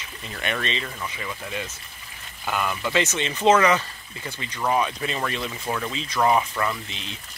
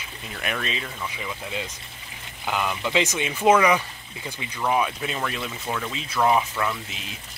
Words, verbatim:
in your aerator, and I'll show you what that is. Um, but basically in Florida, because we draw, depending on where you live in Florida, we draw from the